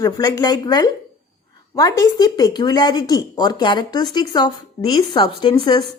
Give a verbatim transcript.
reflect light well? What is the peculiarity or characteristics of these substances?